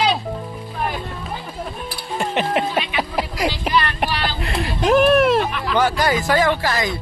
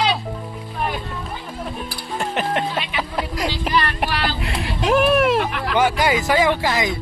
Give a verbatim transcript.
Wak kay, sayaw kay.